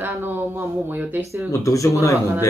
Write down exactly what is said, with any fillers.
あのまあもう予定してる。もうどうしようもないもんで。